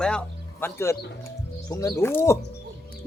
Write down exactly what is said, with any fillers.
แล้ววันเกิดถุงเงินดู